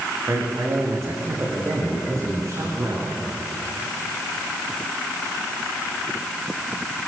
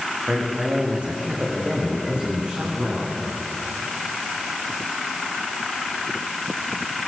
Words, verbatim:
Preparing a pivot again into shot now.